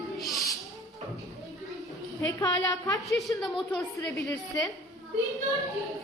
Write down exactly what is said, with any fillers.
Pekala, kaç yaşında motor sürebilirsin? bin dört yüz.